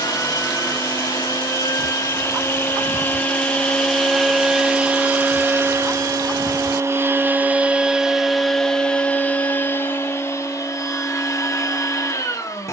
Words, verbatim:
(no speech)